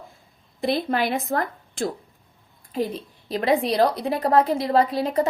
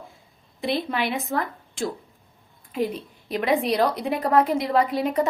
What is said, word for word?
Three minus one two എഴുതി. ഇവിടെ zero, ഇതിനൊക്കെ ബാക്കി എന്ത് ചെയ്തു, ബാക്കിലിനൊക്കെ